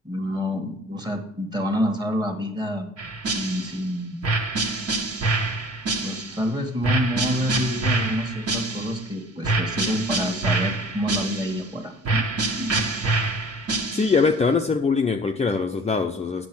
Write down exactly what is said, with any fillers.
No, o sea, te van a lanzar a la vida sin, sin pues tal vez no, no haber vivido algunas ciertas cosas que pues te sirven para saber cómo es la vida ahí afuera. Sí, a ver, te van a hacer bullying en cualquiera de los dos lados. O sea, es